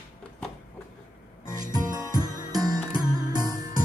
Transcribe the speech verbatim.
(no speech)